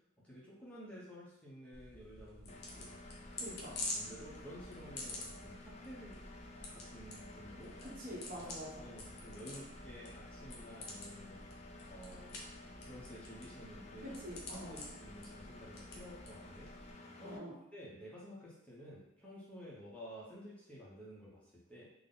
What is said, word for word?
되게 조그만 데서 할 수 있는 예를 들어 그러니까 그래도 그런 식으로 하면 카페 같은 정도? 그치 맞아 맞아 여유롭게 아침이나 아니면 어 그런데 즐기시는 분들 그치 하고 있는 장소까지 필요할 것 같은데 어 근데 내가 생각했을 때는 평소에 너가 샌드위치 만드는 걸 봤을 때